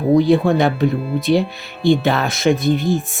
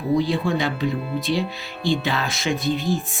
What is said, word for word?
его на блюде, и Даша девица